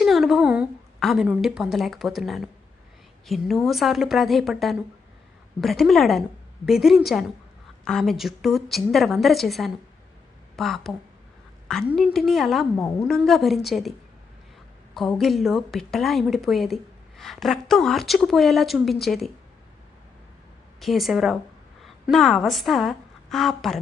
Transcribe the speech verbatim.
అనుభవం ఆమె నుండి పొందలేకపోతున్నాను. ఎన్నోసార్లు ప్రాధేయపడ్డాను, బ్రతిమిలాడాను, బెదిరించాను, ఆమె జుట్టు చిందరవందర చేశాను. పాపం అన్నింటినీ అలా మౌనంగా భరించేది. కౌగిల్లో పిట్టలా ఇమిడిపోయేది, రక్తం ఆర్చుకుపోయేలా చుంబించేది. కేశవరావు, నా అవస్థ ఆ పరమ